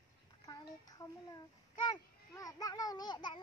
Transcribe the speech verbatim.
Kali thom na. Kan, mak dak nang ni, dak